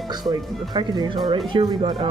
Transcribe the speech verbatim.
Looks like the packaging is alright. Here we got um